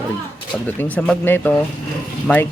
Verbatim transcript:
Pagdating sa Magneto, may